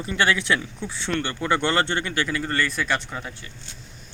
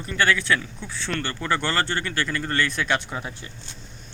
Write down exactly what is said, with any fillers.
বুকিংটা দেখেছেন খুব সুন্দর, পুরো গলার জুড়ে কিন্তু এখানে কিন্তু লেসের কাজ করা থাকছে।